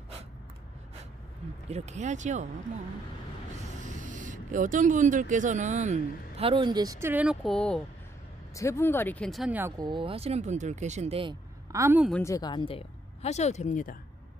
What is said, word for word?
이렇게 해야죠. 뭐 어떤 분들께서는 바로 이제 식재를 해놓고 재분갈이 괜찮냐고 하시는 분들 계신데 아무 문제가 안 돼요. 하셔도 됩니다.